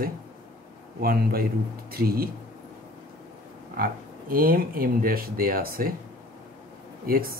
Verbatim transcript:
one by root three R M M dash দেয়া আছে x